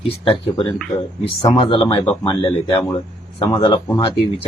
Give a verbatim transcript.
तीस तारखेपर्यंत मी समाजाला मायबाप मानलेलं आहे, त्यामुळे समाजाला पुन्हा ते विचार